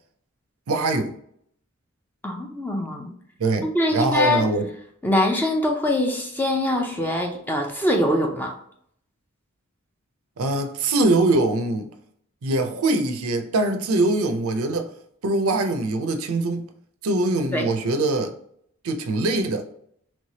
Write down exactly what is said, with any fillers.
蛙泳，哦，那对，这应然后呢，该我男生都会先要学呃自由泳嘛？呃自由泳也会一些，但是自由泳我觉得不如蛙泳游的轻松，自由泳我对，觉得就挺累的。